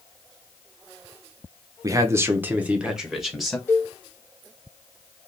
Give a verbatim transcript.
We had this from Timothy Petrovich himself.